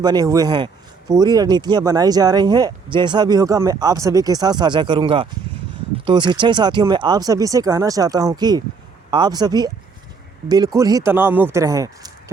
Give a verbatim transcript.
बने हुए हैं। पूरी रणनीतियाँ बनाई जा रही हैं। जैसा भी होगा मैं आप सभी के साथ साझा करूँगा। तो शिक्षक साथियों, मैं आप सभी से कहना चाहता हूँ कि आप सभी बिल्कुल ही तनाव मुक्त रहें।